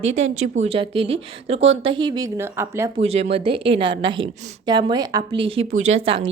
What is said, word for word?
आधी त्यांची पूजा केली तर कोणतंही विघ्न आपल्या पूजेमध्ये येणार नाही. त्यामुळे आपली ही पूजा चांगली